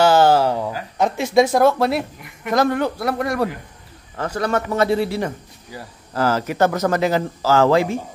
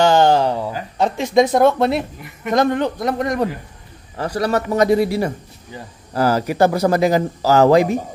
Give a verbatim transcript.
Wow. Hah? Artis dari Sarawak ba nih? Salam dulu, salam kenal Bun. Uh, selamat menghadiri dinner. Ya. Uh, kita bersama dengan uh, Y B.